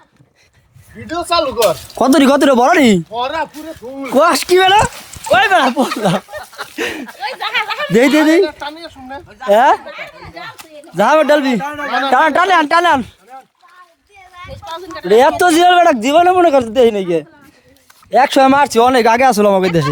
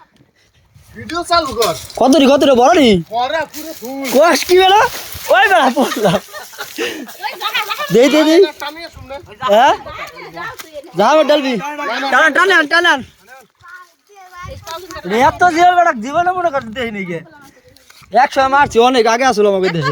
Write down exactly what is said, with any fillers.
video চালু কর কত রে কত রে বড় নি বড়া পুরো ফুল কোস কি বেলা ওই বেলা পড়লা ওই দেখা দেখা দে দে দে টানিয়ে শুননা হ্যাঁ যাও ডালবি টান টান টান রে এত জীবন জীবনে মনে করতে দেই নাকি একশো মারছি অনেক আগে আসলো আমাদের দেশে